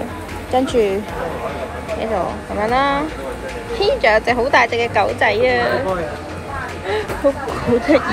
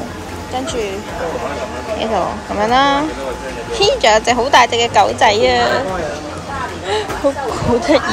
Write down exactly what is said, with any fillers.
跟住呢度咁樣啦。咦，仲有隻好大隻嘅狗仔啊，好好得意。